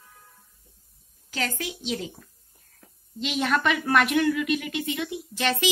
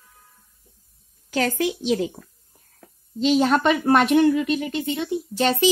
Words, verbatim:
कैसे, ये देखो, ये यहाँ पर मार्जिनल यूटिलिटी जीरो थी, जैसे